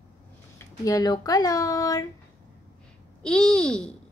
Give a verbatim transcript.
Yellow color. E.